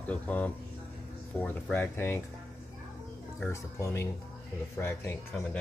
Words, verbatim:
The pump for the frag tank. There's the plumbing for the frag tank coming down.